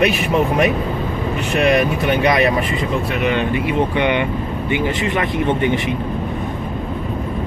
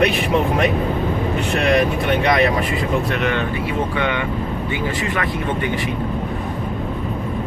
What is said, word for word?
Beestjes mogen mee. Dus uh, niet alleen Gaia, maar Suus heeft ook de, de Ewok uh, dingen. Suus, laat je Ewok dingen zien.